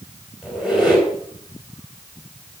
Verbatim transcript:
(no speech)